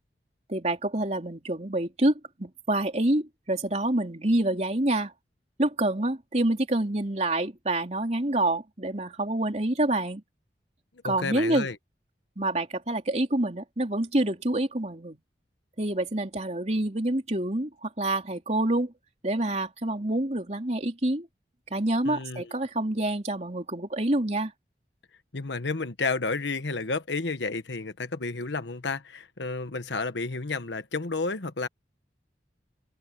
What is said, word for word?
Thì bạn cũng có thể là mình chuẩn bị trước một vài ý, rồi sau đó mình ghi vào giấy nha. Lúc cần á, thì mình chỉ cần nhìn lại và nói ngắn gọn để mà không có quên ý đó bạn. OK Còn nếu bạn như ơi. mà bạn cảm thấy là cái ý của mình á, nó vẫn chưa được chú ý của mọi người, thì bạn sẽ nên trao đổi riêng với nhóm trưởng hoặc là thầy cô luôn, để mà cái mong muốn được lắng nghe ý kiến. Cả nhóm á, sẽ Ừm, có cái không gian cho mọi người cùng góp ý luôn nha. nhưng mà nếu mình trao đổi riêng hay là góp ý như vậy thì người ta có bị hiểu lầm hông ta? Ờ, mình sợ là bị hiểu nhầm là chống đối hoặc là